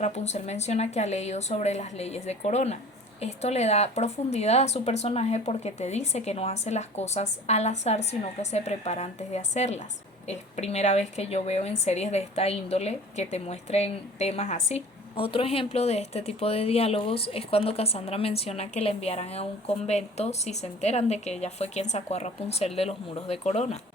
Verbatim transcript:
Rapunzel menciona que ha leído sobre las leyes de Corona. Esto le da profundidad a su personaje porque te dice que no hace las cosas al azar, sino que se prepara antes de hacerlas. Es primera vez que yo veo en series de esta índole que te muestren temas así. Otro ejemplo de este tipo de diálogos es cuando Cassandra menciona que la enviarán a un convento si se enteran de que ella fue quien sacó a Rapunzel de los muros de Corona.